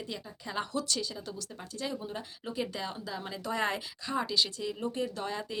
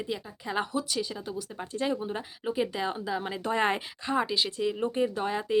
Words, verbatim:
একটা খেলা হচ্ছে সেটা তো বুঝতে পারছি। যাই হোক বন্ধুরা, লোকের দেয়া দা মানে দয়ায় খাট এসেছে, লোকের দয়াতে